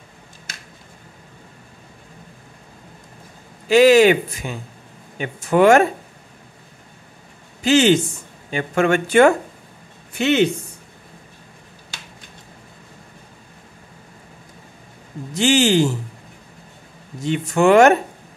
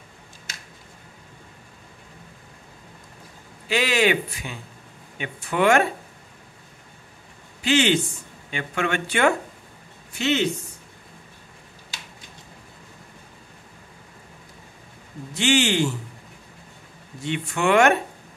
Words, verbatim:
F. F for fish. F for बच्चों fish. G. G for